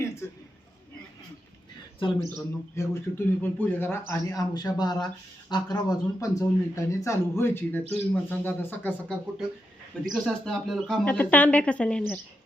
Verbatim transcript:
चला मित्रांनो, ह्या गोष्टी तुम्ही पण पूजा करा आणि अमावस्या बारा अकरा वाजून पंचावन्न मिनिटांनी चालू व्हायची. नाही तुम्ही मला सांगा आता सकाळ सकाळ कुठं, म्हणजे कसं असतं आपल्याला कामाला तांब्या कसं नेणार